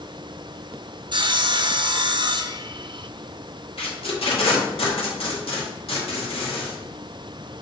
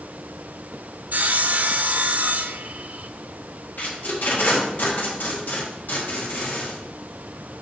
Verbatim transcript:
(no speech)